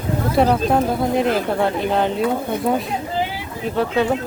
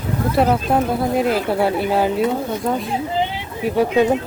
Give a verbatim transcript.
Bu taraftan daha nereye kadar ilerliyor pazar? Bir bakalım.